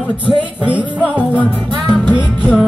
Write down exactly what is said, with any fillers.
Take things wrong, I pick your